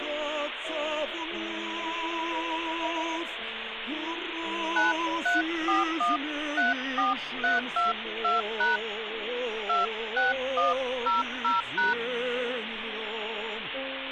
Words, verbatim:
(no speech)